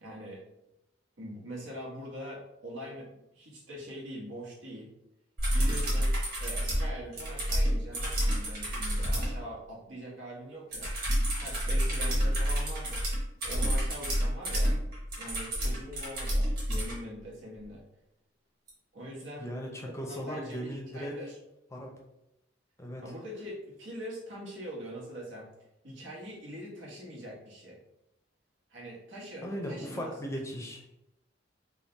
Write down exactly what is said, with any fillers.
Yani mesela burada olay hiç de şey değil, boş değil. Giriyorsun, e, aşağı ineceksin, aşağı ineceksin. Aşağı atlayacak halin yok ya. Kaç beş kilometre falan var da. Onu aşağı alırsan var ya. Yani çocuğun olmasa, yeminle de senin de. O yüzden... Yani çakılsalar gemi direkt para... Evet. Ama buradaki fillers tam şey oluyor, nasıl desem. Hikayeyi ileri taşımayacak bir şey. Hani taşır, taşımaz. Ufak bir geçiş.